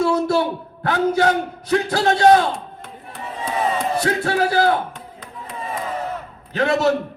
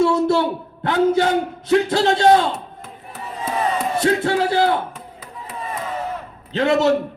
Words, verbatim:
운동 당장 실천하자! 실천하자! 여러분